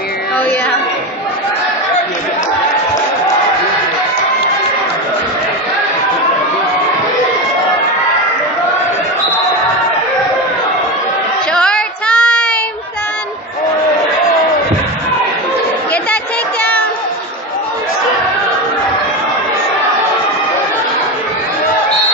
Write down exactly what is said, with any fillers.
Oh yeah. Short time, son. Get that takedown.